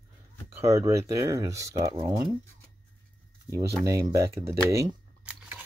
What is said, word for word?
Card right there is Scott Rolen. He was a name back in the day.